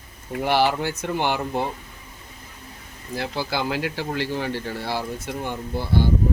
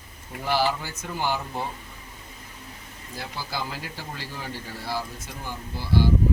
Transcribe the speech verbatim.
നിങ്ങൾ ആർമേച്ചർ മാറുമ്പോൾ ഞാൻ ഇപ്പോൾ കമൻ്റ് ഇട്ട പുള്ളിക്ക് വേണ്ടിയിട്ടാണ്. ആർമേച്ചർ മാറുമ്പോൾ ആർമ